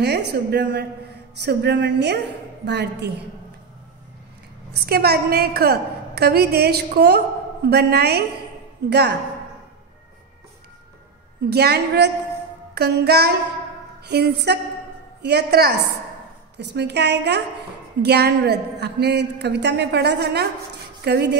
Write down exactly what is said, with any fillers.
है सुब्रमण्य सुब्रमण्य भारती। उसके बाद में ख, कवि देश को बनाएगा। ज्ञानव्रत, कंगाल, हिंसक या त्रास, तो इसमें क्या आएगा? ज्ञानव्रत। आपने कविता में पढ़ा था ना, कवि